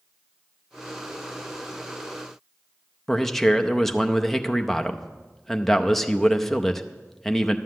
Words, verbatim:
For his chair there was one with a hickory bottom, and doubtless he would have filled it, and even